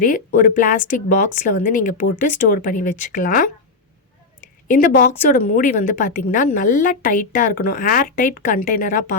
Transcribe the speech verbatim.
ஒரு பிளாஸ்டிக் பாக்ஸில் வந்து நீங்கள் போட்டு ஸ்டோர் பண்ணி வச்சுக்கலாம். இந்த பாக்ஸோட மூடி வந்து பார்த்திங்கன்னா நல்லா டைட்டாக இருக்கணும், ஏர் டைட் கண்டெய்னராக